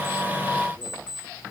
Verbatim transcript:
(no speech)